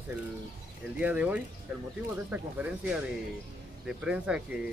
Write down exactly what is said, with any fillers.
El, el día de hoy, el motivo de esta conferencia de, de prensa que